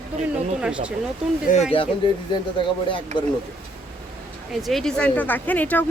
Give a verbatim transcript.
একদমই নতুন আসছে, নতুন ডিজাইন। এই যে এখন যে ডিজাইনটা দেখাবো এটা একবারে নতুন। এই যে এই ডিজাইনটা দেখেন, এটাও